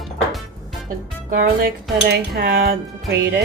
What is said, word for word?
the garlic that I had grated.